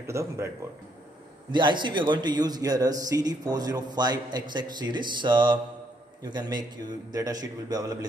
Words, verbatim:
to the breadboard. The I C we are going to use here is C D four oh five X X series. Uh, you can make, you data sheet will be available